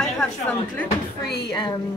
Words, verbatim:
I have some gluten-free um,